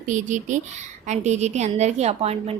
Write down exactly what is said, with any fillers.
PGT and TGT అందరికీ appointment